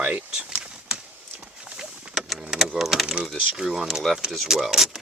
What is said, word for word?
right. I'm going to move over and move the screw on the left as well.